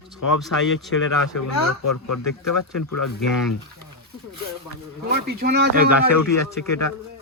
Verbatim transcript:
সব সাইজের ছেলেরা আসে বন্ধুরা, পর পর দেখতে পাচ্ছেন পুরো গ্যাং। গাছে উঠে যাচ্ছে কেটা।